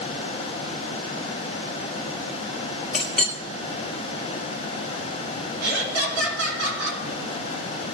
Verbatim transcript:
(no speech)